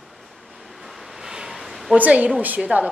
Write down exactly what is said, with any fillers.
我这一路学到的